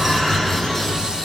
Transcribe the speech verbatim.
(no speech)